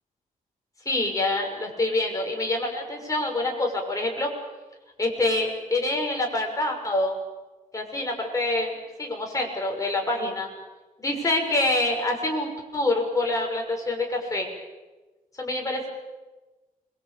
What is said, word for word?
Sí, ya lo estoy viendo y me llama la atención algunas cosas. Por ejemplo, este, tienes el apartado, que así en la parte, sí, como centro de la página, dice que haces un tour por la plantación de café. Eso a mí me parece